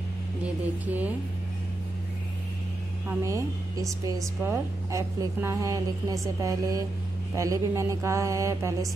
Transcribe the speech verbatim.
ये देखिए, हमें इस पेज पर एफ लिखना है। लिखने से पहले पहले भी मैंने कहा है, पहले